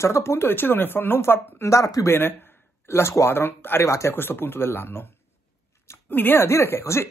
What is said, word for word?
certo punto decidono di non far andare più bene la squadra arrivati a questo punto dell'anno. Mi viene da dire che è così.